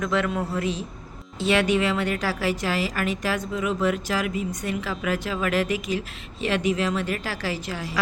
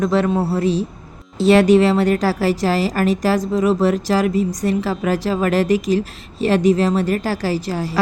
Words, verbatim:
भर मोहरी या दिव्यामध्ये टाकायची आहे आणि त्याचबरोबर चार भीमसेन कापराच्या वड्या देखील या दिव्यामध्ये टाकायच्या आहे।